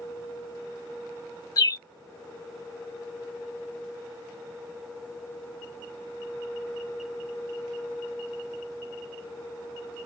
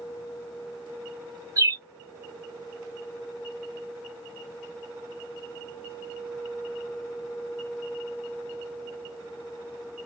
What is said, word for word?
(no speech)